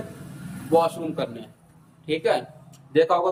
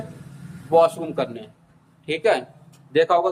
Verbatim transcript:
Washroom करने, ठीक है। देखा होगा